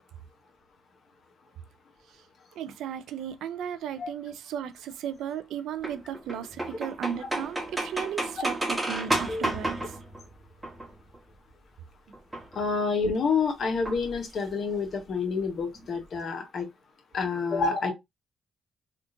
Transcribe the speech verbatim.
Exactly, and the writing is so accessible even with the philosophical undertone. It really stuck with me afterwards. Uh, you know, I have been uh, struggling with the finding the books that uh, I uh, I